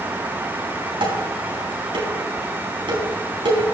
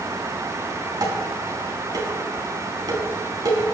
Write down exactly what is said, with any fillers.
(no speech)